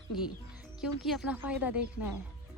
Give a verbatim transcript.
जी, क्योंकि अपना फ़ायदा देखना है।